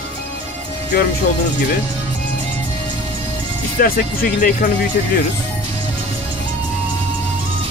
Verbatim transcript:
Görmüş olduğunuz gibi. İstersek bu şekilde ekranı büyütebiliyoruz.